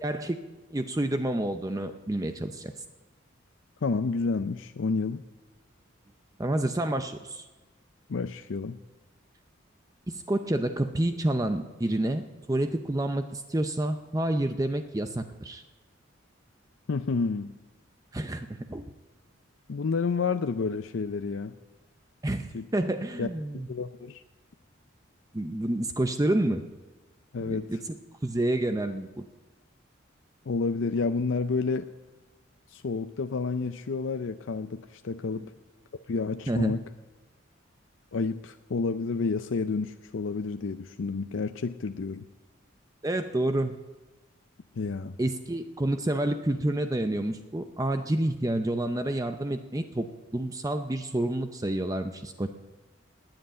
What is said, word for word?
gerçek yoksa uydurma mı olduğunu bilmeye çalışacaksın. Tamam, güzelmiş. Oynayalım. Tamam, hazırsan başlıyoruz. Başlayalım. İskoçya'da kapıyı çalan birine tuvaleti kullanmak istiyorsa hayır demek yasaktır. Bunların vardır böyle şeyleri ya. Bunun İskoçların mı? Evet. Yoksa kuzeye genel mi bu? Olabilir. Ya bunlar böyle soğukta falan yaşıyorlar ya, karda kışta kalıp kapıyı açmamak ayıp olabilir ve yasaya dönüşmüş olabilir diye düşündüm. Gerçektir diyorum. Evet, doğru. Ya. Eski konukseverlik kültürüne dayanıyormuş bu. Acil ihtiyacı olanlara yardım etmeyi toplumsal bir sorumluluk sayıyorlarmış İskoç.